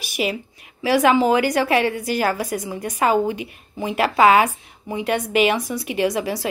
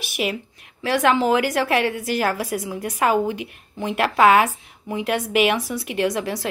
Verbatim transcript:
Meus amores, eu quero desejar a vocês muita saúde, muita paz, muitas bênçãos, que Deus abençoe